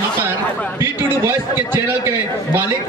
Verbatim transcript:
यहाँ पर B to do voice के चैनल के मालिक